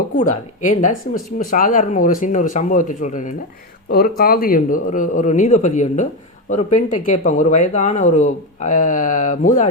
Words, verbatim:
கூடாது. ஏண்டா சாதாரணமாக ஒரு சின்ன ஒரு சம்பவத்தை சொல்கிறேன்னா, ஒரு காதி உண்டு, ஒரு ஒரு நீதிபதி உண்டு, ஒரு பெண்கிட்ட கேட்பாங்க, ஒரு வயதான ஒரு மூதா